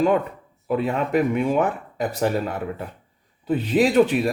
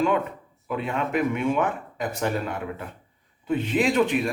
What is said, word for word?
Not और यहाँ पे म्यू आर एप्सिलॉन आर बेटा। तो ये जो चीज़ है